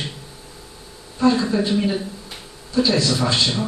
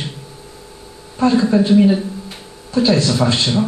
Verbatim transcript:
Parcă pentru mine puteai să faci ceva.